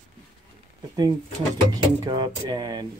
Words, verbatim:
the thing tends to kink up and